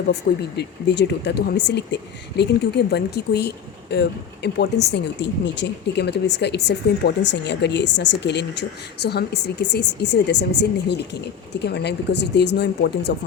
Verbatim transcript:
of कोई भी digit होता तो हम इसे लिखते, लेकिन क्योंकि वन की कोई इंपॉर्टेंस नहीं होती नीचे, ठीक है, मतलब इसका इटसेल्फ कोई इंपॉर्टेंस नहीं है अगर ये इस तरह से अकेले नीचे हो, सो हम इस तरीके से इस, इसी वजह से हम इसे नहीं लिखेंगे, ठीक है, वरना because there is no importance of